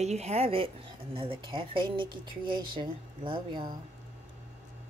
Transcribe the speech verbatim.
There you have it, another Cafe Nikki creation. Love y'all.